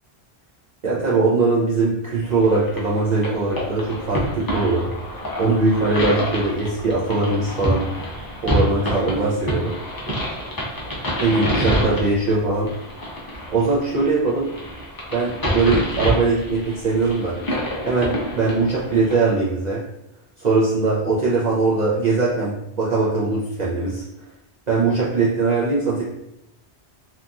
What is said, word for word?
Ya tabii onların bize kültür olarak da, damak zevki olarak da çok farklılıkları oluyor. Onun büyük hani ben böyle eski atalarımız falan olanları çalgılar seviyorum. Tabii kuşaklar değişiyor falan. O zaman şöyle yapalım. Ben böyle arabayla gitmeyi pek seviyorum da. Hemen ben uçak bileti ayarlayayım bize. Sonrasında otelde falan orada gezerken baka baka buluruz kendimiz. Ben bu uçak biletlerini ayarlayayım zaten.